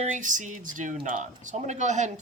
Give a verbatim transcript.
Seeds do none. So I'm going to go ahead and